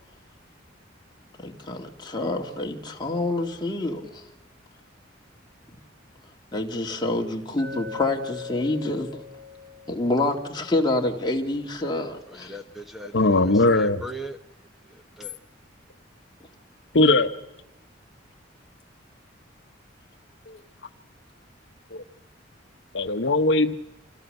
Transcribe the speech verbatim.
They kind of tough. They tall as hell. They just showed you Cooper practicing. He just blocked the shit out of A D shot. That bitch had oh, man. Bread. That. Who that? Oh, the one way.